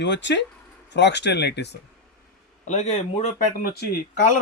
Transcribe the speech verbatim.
ఇవి వచ్చి frock style nighties. అలాగే మూడో ప్యాటర్న్ వచ్చి కాలర్